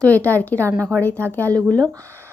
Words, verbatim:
তো এটা আর কি রান্নাঘরেই থাকে আলুগুলো।